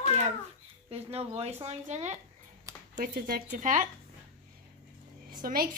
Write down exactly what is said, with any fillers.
We have, there's no voice lines in it with Detective Hat. So make